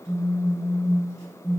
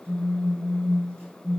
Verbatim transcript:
(no speech)